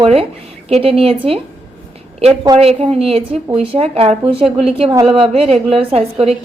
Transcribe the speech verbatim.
করে কেটে নিয়েছি। এরপরে এখানে নিয়েছি পুঁই শাক, আর পুঁই শাকগুলিকে ভালোভাবে রেগুলার সাইজ করে